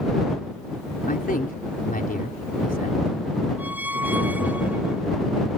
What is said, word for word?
I think, my dear, he said.